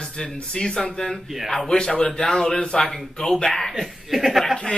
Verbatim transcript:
just didn't see something. Yeah. I wish I would have downloaded it so I can go back, yeah. but I can't.